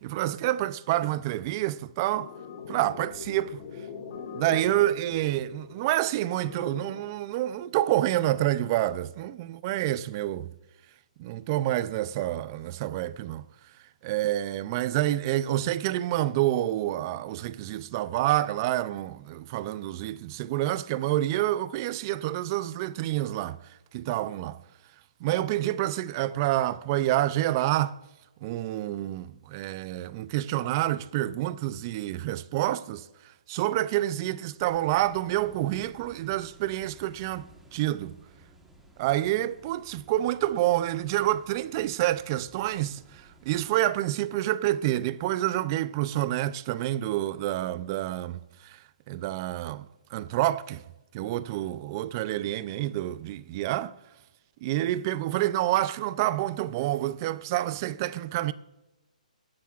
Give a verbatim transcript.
Ele falou, você quer participar de uma entrevista e tal? Eu falei, ah, participo. Daí eu, eh, não é assim muito, não, não, não tô correndo atrás de vagas, não, não é esse meu, não tô mais nessa, nessa vibe, não. É, mas aí, é, eu sei que ele me mandou ah, os requisitos da vaga lá, eram falando dos itens de segurança, que a maioria eu conhecia, todas as letrinhas lá que estavam lá. Mas eu pedi para a I A gerar um, é, um questionário de perguntas e respostas sobre aqueles itens que estavam lá do meu currículo e das experiências que eu tinha tido. Aí, putz, ficou muito bom. Ele gerou trinta e sete questões. Isso foi a princípio o G P T. Depois eu joguei para o Sonnet também do, da, da, da Anthropic, que é outro, outro L L M aí do, de I A. E ele pegou, eu falei, não, eu acho que não está muito bom. Eu precisava ser tecnicamente